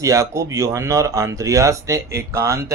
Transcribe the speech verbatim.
याकूब, यूहन्ना और अंद्रियास ने एकांत